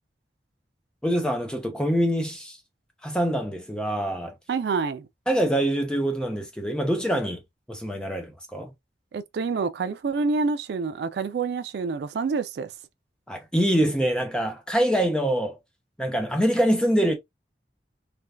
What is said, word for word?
お嬢さん、あの、ちょっと小耳にし挟んだんですが、はいはい。海外在住ということなんですけど、今どちらにお住まいになられてますか？えっと、今はカリフォルニアの州の、あ、カリフォルニア州のロサンゼルスです。あ、いいですね。なんか、海外の、なんかあのアメリカに住んでる